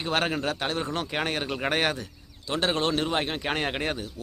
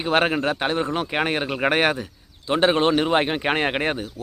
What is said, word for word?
வருகின்ற தலைவர்களும் கேணையர்கள் கிடையாது, தொண்டர்களோ நிர்வாகிகளும் கேணையர் கிடையாது.